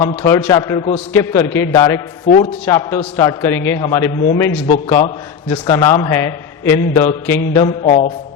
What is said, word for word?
हम third chapter को skip करके डायरेक्ट फोर्थ चैप्टर स्टार्ट करेंगे हमारे मोमेंट्स बुक का, जिसका नाम है इन द किंगडम ऑफ